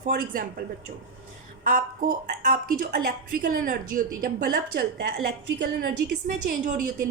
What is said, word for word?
for example बच्चों, आपको आपकी जो इलेक्ट्रिकल एनर्जी होती है, जब बल्ब चलता है इलेक्ट्रिकल एनर्जी किस में चेंज हो रही होती है,